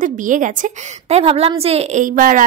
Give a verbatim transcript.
বিয়ে গেছে, তাই ভাবলাম যে এইবার